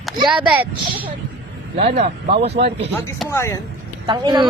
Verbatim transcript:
Garbage. Wala na, bawas one K. Magis mo nga yan. Tangina mo.